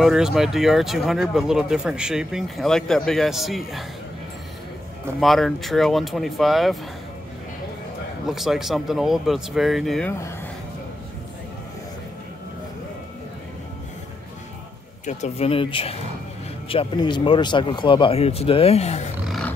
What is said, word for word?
Motor is my D R two hundred, but a little different shaping. I like that big ass seat. The modern Trail one twenty-five. Looks like something old, but it's very new. Got the vintage Japanese Motorcycle Club out here today.